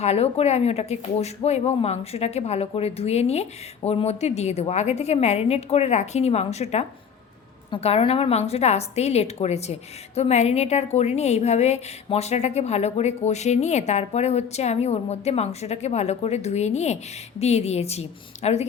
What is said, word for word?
ভালো করে আমি ওটাকে কষবো এবং মাংসটাকে ভালো করে ধুয়ে নিয়ে ওর মধ্যে দিয়ে দেবো। আগে থেকে ম্যারিনেট করে রাখিনি মাংসটা, কারণ আমার মাংসটা আসতেই লেট করেছে, তো ম্যারিনেট আর করিনি। এইভাবে মশলাটাকে ভালো করে কষে নিয়ে তারপরে হচ্ছে আমি ওর মধ্যে মাংসটাকে ভালো করে ধুয়ে নিয়ে দিয়ে দিয়েছি। আর ওদিকে